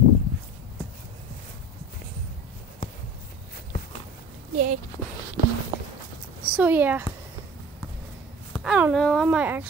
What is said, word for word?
Yay. So yeah, I don't know, I might actually